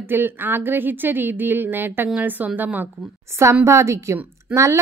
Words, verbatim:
ആഗ്രഹിച്ച രീതിയിൽ നേട്ടങ്ങൾ സ്വന്തമാക്കും, സമ്പാദിക്കും. നല്ല